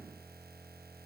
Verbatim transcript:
(no speech)